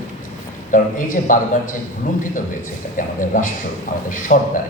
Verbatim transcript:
কারণ এই যে বারবার যে ভুলুণ্ঠিত হয়েছে, এটাকে আমাদের রাষ্ট্র, আমাদের সরকার